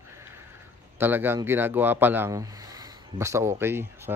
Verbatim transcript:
talagang ginagawa pa lang basta okay sa